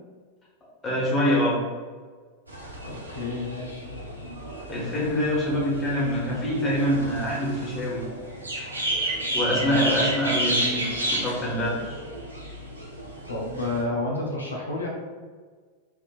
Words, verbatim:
آه شوية اه. اوكي ماشي. الفيلم ده يا باشا بقى بيتكلم، كان فيه تقريبا علي الفيشاوي وأسماء أسماء أبو يزيد وكوثر البدر. طب آه، هو انت ترشحهولي